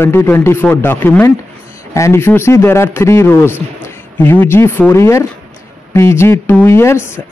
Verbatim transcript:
twenty twenty-four document, and if you see there are three rows: U G four year, P G two years